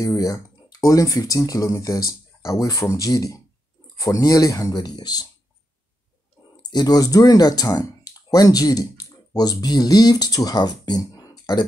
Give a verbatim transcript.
area, only fifteen kilometers away from Gidi, for nearly one hundred years. It was during that time when Gidi was believed to have been at the